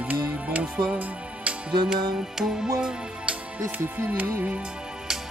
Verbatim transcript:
Dis bonsoir, donne un pour moi et c'est fini.